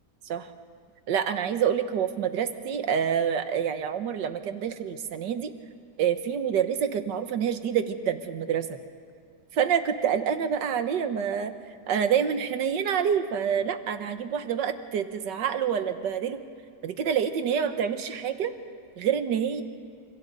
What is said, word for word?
صح. لأ أنا عايزة أقول لِك هو في مدرستي آآ يعني عُمر لمّا كان داخل السنة دي، آآ في مُدرِّسة كانت معروفة إن هي شديدة جدًا في المدرسة، فأنا كنت قلقانة بقى عليه ما أنا دايمًا حنيّنة عليه، فلأ أنا هاجيب واحدة بقى ت تزعّق له والّا تبهدله، بعد كده لقيت إن هي ما بتعملش حاجة غير إن هي